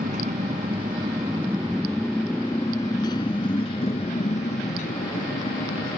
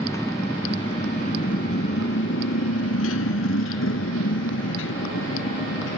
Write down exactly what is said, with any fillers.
(no speech)